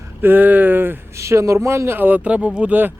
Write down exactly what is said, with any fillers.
е, ще нормальні, але треба буде